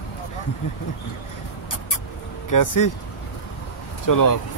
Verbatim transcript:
कैसी? चलो आप